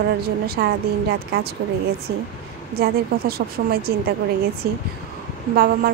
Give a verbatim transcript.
করার জন্য সারা দিন রাত কাজ করে গেছি, যাদের কথা সব সময় চিন্তা করে গেছি। বাবা মার